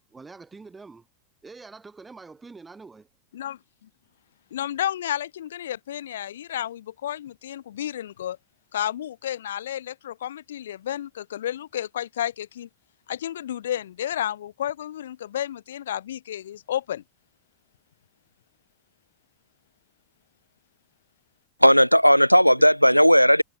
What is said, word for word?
wala ga tinga dem e ya na to ko ne my opinion anyway no nom dong ne ala chin kan ye pen ya ira wi bo ko mutin ku birin ko ka mu ke na le electoral committee le ben ka ka le lu ke ko kai ke kin a chin ko du den de ra wo ko ko birin ka be mutin ka bi ke is open on a, on the top of that by aware